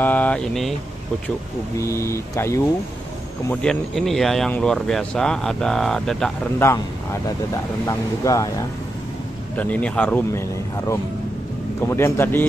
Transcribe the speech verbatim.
Ini pucuk ubi kayu. Kemudian ini ya yang luar biasa, ada dedak rendang, ada dedak rendang juga ya. Dan ini harum ini, harum. Kemudian tadi